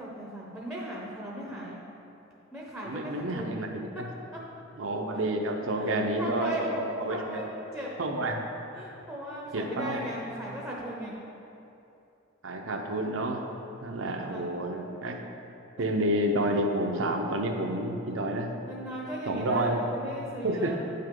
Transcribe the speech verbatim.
มันไม่หายค่ะเราไม่หายไม่ขายไม่ไม่หายยังไงอ๋อมาดีครับโซแกนนี้ก็เอาไปใช้ต้องไปเพราะว่าขายไม่ได้ไงขายก็ขาดทุนไงขายขาดทุนเนาะนั่นแหละโอ้โหเต็มดีดอยผมสามตอนนี้ผมกี่ดอยนะสองดอย